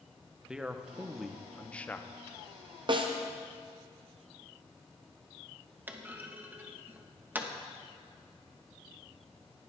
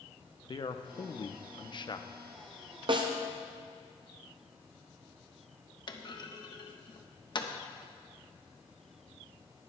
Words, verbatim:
They are wholly unshackled.